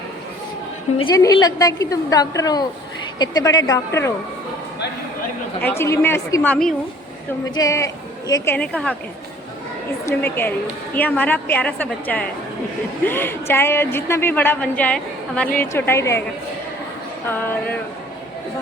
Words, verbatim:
मुझे नहीं लगता कि तुम डॉक्टर हो, इतने बड़े डॉक्टर हो। एक्चुअली मैं उसकी मामी हूँ, तो मुझे ये कहने का हक है, इसलिए मैं कह रही हूँ। ये हमारा प्यारा सा बच्चा है चाहे जितना भी बड़ा बन जाए हमारे लिए छोटा ही रहेगा। और